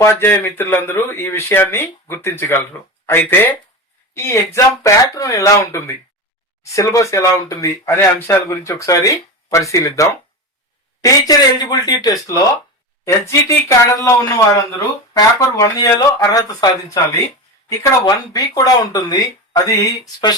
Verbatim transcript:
ఉపాధ్యాయ మిత్రులందరూ ఈ విషయాన్ని గుర్తించగలరు. అయితే ఈ ఎగ్జామ్ ప్యాటర్న్ ఎలా ఉంటుంది, సిలబస్ ఎలా ఉంటుంది అనే అంశాల గురించి ఒకసారి పరిశీలిద్దాం. టీచర్ ఎలిజిబిలిటీ టెస్ట్ లో ఎస్జిటి క్యాడర్ లో ఉన్న వారందరూ పేపర్ వన్ ఏలో అర్హత సాధించాలి. ఇక్కడ వన్ బి కూడా ఉంటుంది, అది స్పెషల్